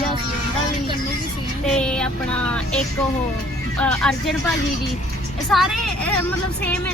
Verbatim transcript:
ਤੇ ਆਪਣਾ ਇੱਕ ਉਹ ਅਰਜਨ ਭਾਜੀ ਦੀ, ਸਾਰੇ ਮਤਲਬ ਸੇਮ